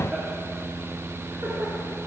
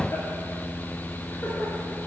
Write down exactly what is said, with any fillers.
(no speech)